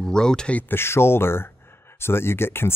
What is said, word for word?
rotate the shoulder so that you get consistent